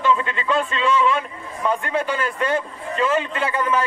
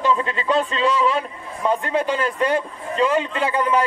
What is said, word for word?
των φοιτητικών συλλόγων μαζί με τον ΕΣΔΕΠ και όλη την ακαδημαϊκή